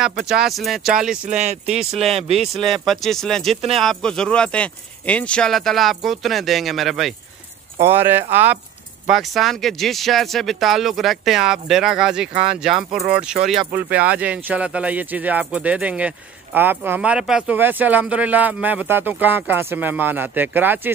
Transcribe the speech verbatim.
आप पचास लें, चालीस लें, तीस लें, बीस लें, पच्चीस लें, जितने आपको ज़रूरत है इंशाल्लाह ताला आपको उतने देंगे मेरे भाई। और आप पाकिस्तान के जिस शहर से भी ताल्लुक़ रखते हैं आप डेरा गाजी खान जामपुर रोड शौरिया पुल पे आ जाए, इंशाल्लाह ताला ये चीज़ें आपको दे देंगे। आप हमारे पास तो वैसे अल्हम्दुलिल्लाह मैं बताता हूँ कहाँ कहाँ से मेहमान आते हैं। कराची